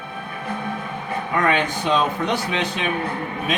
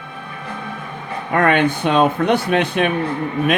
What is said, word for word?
Alright, so for this mission,